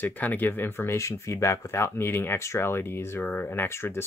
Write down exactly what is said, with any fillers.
to kind of give information feedback without needing extra L E Ds or an extra display.